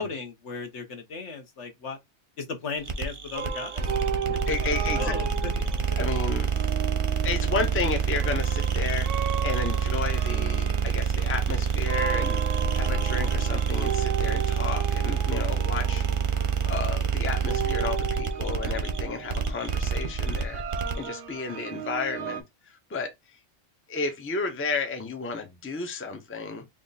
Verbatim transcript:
outing where they're gonna dance, like, what is the plan to dance with other guys? E e exa Oh, good. I mean, it's one thing if you're gonna sit there and enjoy the, I guess, the atmosphere and have a drink or something and sit there and talk and, you know, watch, uh, the atmosphere and all the people and everything and have a conversation there and just be in the environment, but if you're there and you wanna do something